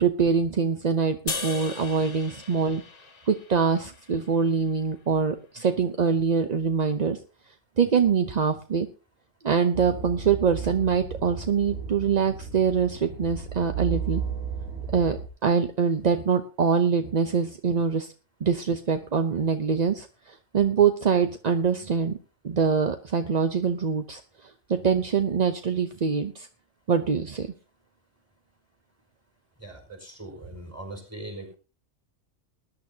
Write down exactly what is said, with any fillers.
preparing things the night before, avoiding small, quick tasks before leaving, or setting earlier reminders, they can meet halfway. And the punctual person might also need to relax their uh, strictness uh, a little. Uh, I'll, uh, that not all lateness is, you know, res- disrespect or negligence. When both sides understand the psychological roots, the tension naturally fades. What do you say? Yeah, that's true. And honestly, like